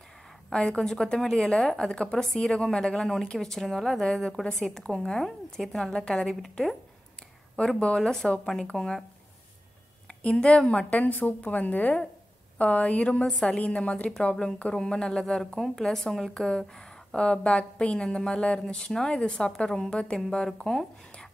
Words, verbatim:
இது கொஞ்சம் கொத்தமல்லி இலை அதுக்கப்புறம் சீரகம் மிளகெல்லாம் நுணுக்கி வச்சுருந்தோம்ல அதை இது கூட சேர்த்துக்கோங்க. சேர்த்து நல்லா கிளறி விட்டுட்டு ஒரு பவுலில் சர்வ் பண்ணிக்கோங்க. இந்த மட்டன் சூப் வந்து இருமல் சளி இந்த மாதிரி ப்ராப்ளம்க்கு ரொம்ப நல்லதாக இருக்கும். ப்ளஸ் உங்களுக்கு பேக் பெயின் அந்த மாதிரிலாம் இருந்துச்சுன்னா இது சாப்பிட்டா ரொம்ப தெம்பாக இருக்கும்.